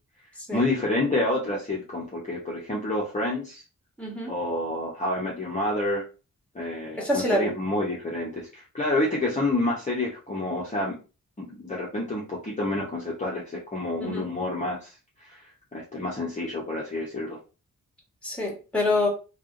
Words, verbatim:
Muy Sí. diferente a otras sitcom, porque por ejemplo Friends Ujú. o How I Met Your Mother eh, Esa son sí la vi. series muy diferentes. Claro, viste que son más series como, o sea, de repente un poquito menos conceptuales, es como un Ujú. humor más, este, más sencillo, por así decirlo. Sí, pero